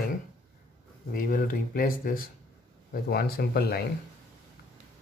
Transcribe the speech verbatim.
we will replace this with one simple line.